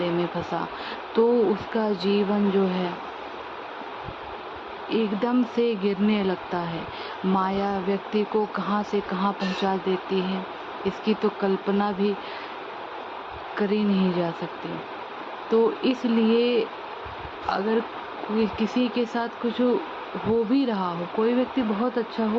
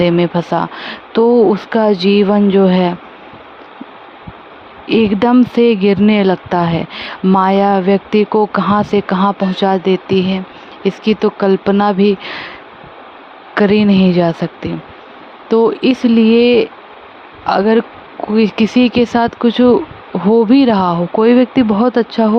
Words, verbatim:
में फंसा तो उसका जीवन जो है एकदम से गिरने लगता है। माया व्यक्ति को कहाँ से कहाँ पहुँचा देती है, इसकी तो कल्पना भी करी नहीं जा सकती। तो इसलिए अगर कोई किसी के साथ कुछ हो भी रहा हो, कोई व्यक्ति बहुत अच्छा हो